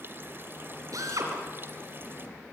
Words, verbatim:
(no speech)